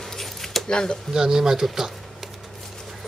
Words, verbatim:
ランド。じゃあにまい取った。